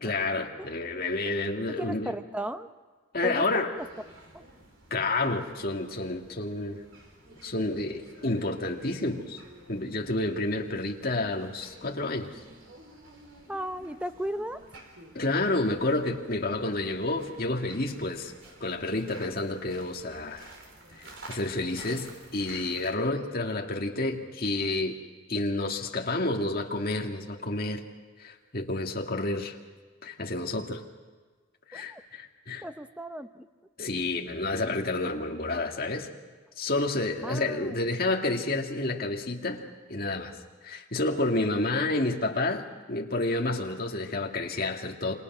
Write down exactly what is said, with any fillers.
Claro, eh, ¿Tú tienes eh, perrito? eh, ¿Tenías perro? ahora, ¿Tienes perrito? claro, son, son, son, son eh, importantísimos. Yo tuve mi primer perrita a los cuatro años. Ay, ¿te acuerdas? Claro, me acuerdo que mi papá cuando llegó, llegó feliz, pues, con la perrita pensando que íbamos a, a ser felices. Y agarró y trajo a la perrita y, y nos escapamos, nos va a comer, nos va a comer. Y comenzó a correr hacia nosotros. Te asustaron. Sí, no, esa perrita era una malhumorada, ¿sabes? Solo se, o sea, te Ay, dejaba acariciar así en la cabecita y nada más. Y solo por mi mamá y mis papás, mi- por mi mamá sobre todo, se dejaba acariciar, hacer todo.